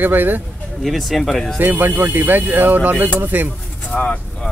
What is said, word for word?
क्या प्राइस है? ये भी सेम प्राइस है, सेम वन ट्वेंटी। वेज और नॉन वेज दोनों सेम।